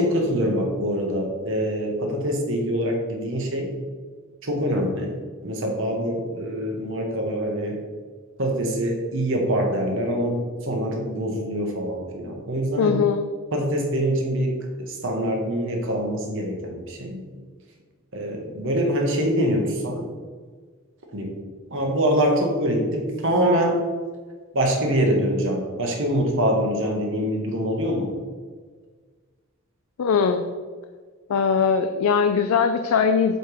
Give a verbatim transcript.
Çok katılıyorum bak bu arada. Ee, patatesle ilgili olarak dediğin şey çok önemli. Mesela bazı e, markalar hani patatesi iyi yapar derler ama sonra çok bozuluyor falan filan. O yüzden Hı hani hı. patates benim için bir standardının yakalanması gereken bir şey. Ee, böyle hani şey deniyoruz sana. Hani "Aa, bu aralar çok böyle gittim. Tamamen başka bir yere döneceğim. Başka bir mutfağa döneceğim" dediğim bir durum oluyor mu? Hı. Ee, Yani güzel bir Chinese